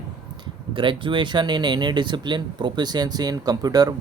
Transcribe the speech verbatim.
Graduation in any discipline, proficiency in computer